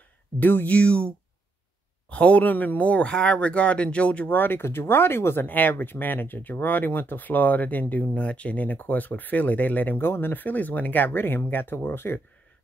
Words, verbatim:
Do you hold him in more high regard than Joe Girardi? Because Girardi was an average manager. Girardi went to Florida, didn't do much. And then, of course, with Philly, they let him go. And then the Phillies went and got rid of him and got to the World Series.